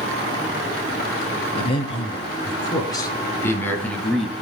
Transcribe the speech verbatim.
And then, um, of course, the American agreed.